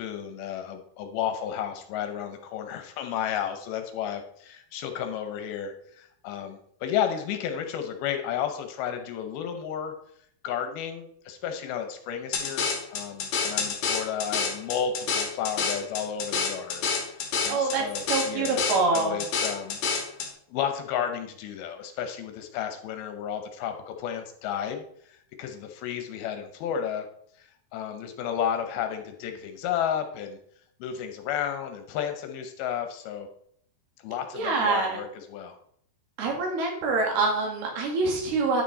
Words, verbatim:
Spoon, uh, a, a Waffle House right around the corner from my house. So that's why she'll come over here. Um, but yeah, these weekend rituals are great. I also try to do a little more gardening, especially now that spring is here. Um, when I'm in Florida, I have multiple flower beds all over the yard. And Oh, that's so, so yeah, so beautiful. it's um, lots of gardening to do though, especially with this past winter where all the tropical plants died because of the freeze we had in Florida. Um, there's been a lot of having to dig things up and move things around and plant some new stuff. So lots of the garden Yeah. work as well. I remember um, I used to. Uh,